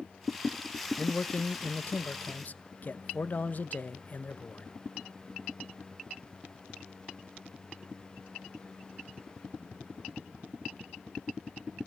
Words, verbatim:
Men working in the timber camps get four dollars a day and their board.